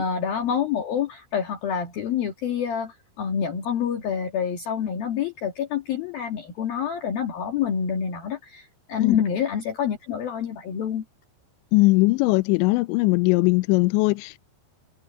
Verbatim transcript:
ờ, đó, máu mủ, rồi hoặc là, kiểu, nhiều khi, ơ, ờ, nhận con nuôi về rồi sau này nó biết rồi cái nó kiếm ba mẹ của nó rồi nó bỏ mình đồ này nọ đó. Anh Ừm. mình nghĩ là anh sẽ có những cái nỗi lo như vậy luôn. Ừm, đúng rồi, thì đó là cũng là một điều bình thường thôi.